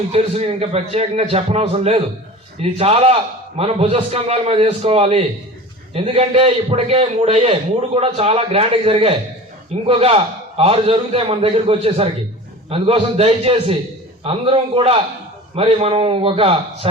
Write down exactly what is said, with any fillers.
తెలుసు, ఇంకా ప్రత్యేకంగా చెప్పనవసరం లేదు. ఇది చాలా మన భుజస్కంధాల మీద వేసుకోవాలి. ఎందుకంటే ఇప్పటికే మూడు అయ్యాయి, మూడు కూడా చాలా గ్రాండ్గా జరిగాయి. ఇంకొక ఆరు జరుగుతాయి మన దగ్గరికి వచ్చేసరికి. అందుకోసం దయచేసి అందరం కూడా మరి మనం ఒక